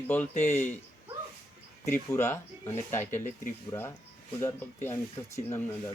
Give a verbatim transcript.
বলতে ত্রিপুরা, মানে টাইটেলে ত্রিপুরা। পূজার বলতে আমি তো ছিলাম না দাদা।